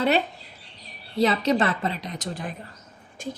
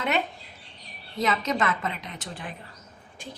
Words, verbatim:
अरे ये आपके बैक पर अटैच हो जाएगा। ठीक